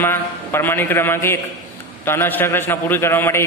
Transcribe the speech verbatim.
प्रमाणित क्रमांक एक तो अनावश्यक प्रश्न पूरी करवा माटे